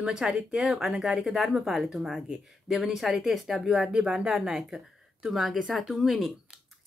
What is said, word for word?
තුන්වෙනි චරිතය අනගාരിക ධර්මපාලතුමාගේ, දෙවෙනි චරිතය එස් ඩබ්ලිව් ආර් ඩී බණ්ඩාරනායක තුමාගේ සහ තුන්වෙනි